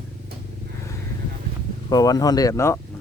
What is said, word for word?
พอวันฮอนเดดเนาะ